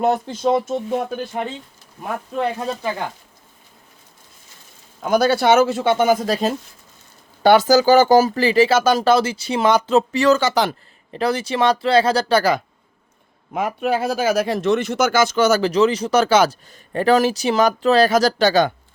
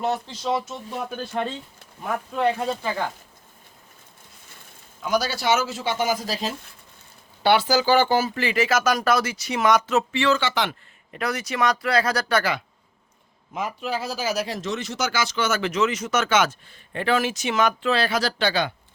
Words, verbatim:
Blouse piece সহ চোদ্দ হাতের শাড়ি মাত্র এক হাজার টাকা। আমাদের কাছে আরও কিছু কাতান আছে, দেখেন টার্সেল করা কমপ্লিট। এই কাতানটাও দিচ্ছি মাত্র পিওর কাতান, এটাও দিচ্ছি মাত্র এক হাজার টাকা, মাত্র এক হাজার টাকা। দেখেন জরি সুতার কাজ করা থাকবে, জরি সুতার কাজ, এটাও নিচ্ছি মাত্র এক হাজার টাকা।